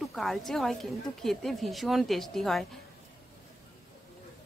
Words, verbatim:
একটু কালচে হয় কিন্তু খেতে ভীষণ টেস্টি হয়।